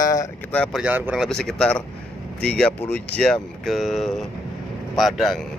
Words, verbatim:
Kita perjalanan kurang lebih sekitar tiga puluh jam ke Padang.